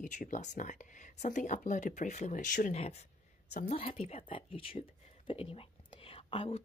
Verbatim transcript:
YouTube last night. Something uploaded briefly when it shouldn't have. So I'm not happy about that, YouTube. But anyway, I will